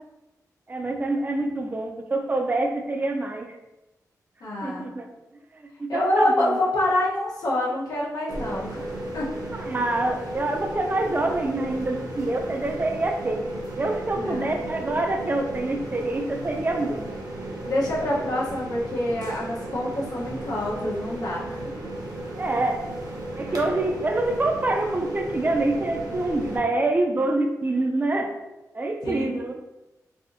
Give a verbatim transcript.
É, mas é, é muito bom. Se eu soubesse, teria mais. Ah. eu, eu vou parar em um só, eu não quero mais não. Ah, eu, você é mais jovem ainda do que eu, você deveria ter. Eu, se eu pudesse, agora que eu tenho experiência, eu teria muito. Deixa pra próxima, porque as contas são muito altas, não dá. É, é que hoje, eu não me comparo como que antigamente era com dez, doze filhos, né? É incrível. Sim.